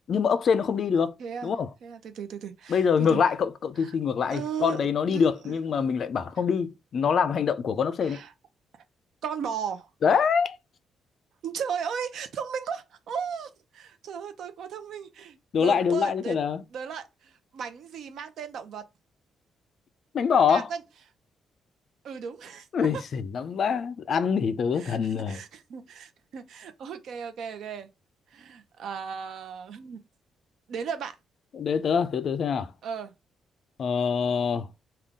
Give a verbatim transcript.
Nhưng mà ốc sên nó không đi được, thế à? Đúng không? Thế à? Từ từ từ từ. Bây giờ từ ngược từ. lại cậu cậu tư duy ngược lại, à... con đấy nó đi được nhưng mà mình lại bảo không đi, nó làm hành động của con ốc sên ấy. Con bò. Đấy. Trời ơi, thông minh quá. Oh, trời ơi, tôi quá thông minh. Đối lại, đối lại nó thế nào? Đối lại. Bánh gì mang tên động vật? Bánh bò. À, tên... Ừ đúng. Ôi xỉn lắm ba. Ăn thì tớ thần rồi. Ok ok ok. À... Đến rồi bạn. Đến tớ, tớ tớ xem nào. Ờ. Ờ...